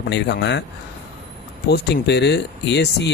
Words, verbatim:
பண்ணியிருக்காங்க. போஸ்டிங் பேர் ஏசி